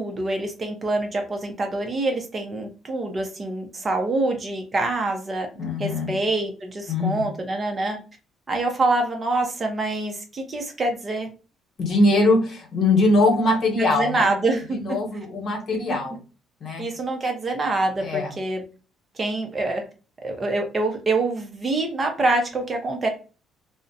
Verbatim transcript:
tudo, eles têm plano de aposentadoria, eles têm tudo, assim, saúde, casa, Uhum. respeito, Uhum. desconto, nã-nã-nã. Aí eu falava: "Nossa, mas que que isso quer dizer?". Dinheiro, de novo Não quer dizer material, né, nada. de novo o material, né. Isso não quer dizer nada, É. porque quem, eh, eu eu eu eu vi na prática o que acontece